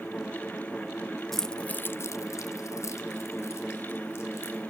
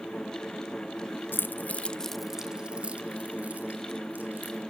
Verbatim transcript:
(no speech)